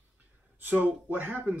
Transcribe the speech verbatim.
So what happens